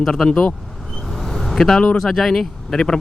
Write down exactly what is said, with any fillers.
tertentu. Kita lurus aja ini dari